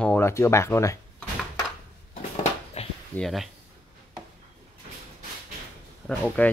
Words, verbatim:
hồ là chưa bạc luôn này. Gì ở đây rất ok.